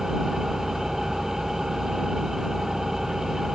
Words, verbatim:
(no speech)